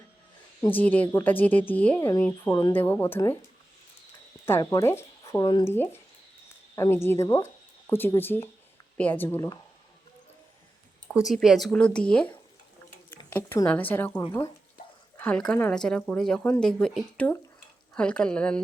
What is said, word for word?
জিরে গোটা জিরে দিয়ে আমি ফোড়ন দেব প্রথমে, তারপরে ফোড়ন দিয়ে আমি দিয়ে দেব কুচি কুচি পেঁয়াজগুলো। কুচি পেঁয়াজগুলো দিয়ে একটু নাড়াচাড়া করব। হালকা নাড়াচাড়া করে যখন দেখব একটু হালকা লাল